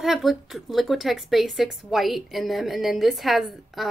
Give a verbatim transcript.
have Liquitex Basics white in them, and then this has